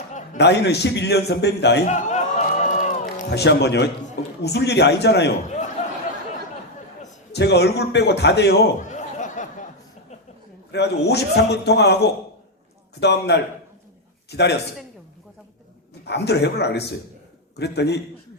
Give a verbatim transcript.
나이는 십일 년 선배입니다. 다시 한번요. 웃을 일이 아니잖아요. 제가 얼굴 빼고 다 돼요. 그래가지고 오십삼 분 통화하고 그 다음날 기다렸어요. 마음대로 해보라 그랬어요. 그랬더니